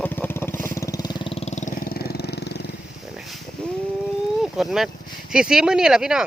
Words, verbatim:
กดมาสีสีมือนี่แหละพี่น้อง